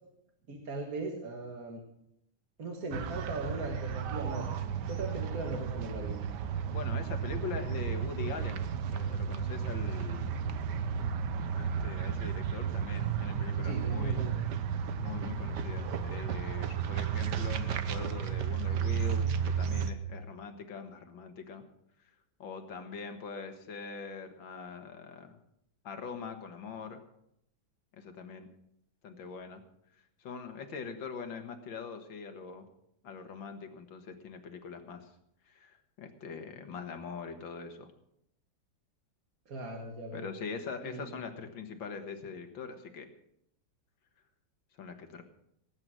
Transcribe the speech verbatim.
y tal vez, am, no sé, me falta una alternativa más. ¿Qué otra película me recomendarías? Bueno, esa película es de Woody Allen. ¿Lo, lo conoces al, a, este, a ese director? También tiene películas Sí, muy muy, conocido. muy, muy conocidas. Eh, por ejemplo, me acuerdo de Wonder Wheel, que también es, es romántica, más romántica. O también puede ser ah, A Roma con amor. Esa también, bastante buena. Son, este director, bueno, es más tirado, sí, a lo, a lo romántico, entonces tiene películas más, este, más de amor y todo eso. Claro, ya Pero veo. sí, esa- esas son las tres principales de ese director, así que son las que te